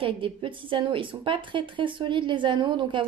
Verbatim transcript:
avec des petits anneaux. Ils sont pas très très solides les anneaux, donc à